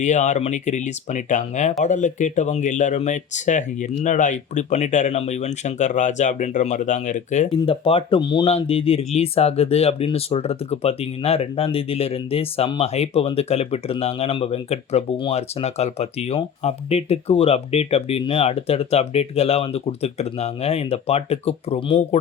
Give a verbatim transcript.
ஆறு மணிக்கு ரிலீஸ் பண்ணிட்டாங்க. பாடலை கேட்டவங்க எல்லாருமே ச்சே என்னடா இப்படி பண்ணிட்டாரு நம்ம யுவன் சங்கர் ராஜா அப்படின்ற மாதிரி தாங்க இருக்கு. இந்த பாட்டு மூணாம் தேதி ரிலீஸ் ஆகுது அப்படின்னு சொல்றதுக்கு பாத்தீங்கன்னா ரெண்டாம் தேதியில இருந்தே செம்ம ஹைப்பை வந்து கிளப்பிட்டு இருந்தாங்க நம்ம வெங்கட் பிரபுவும் அர்ச்சனா கால்பாத்தியும். அப்டேட்டுக்கு ஒரு அப்டேட் அப்படின்னு அடுத்தடுத்த அப்டேட்களா வந்து கொடுத்துட்டு இருந்தாங்க. இந்த பாட்டுக்கு ப்ரொமோ கூட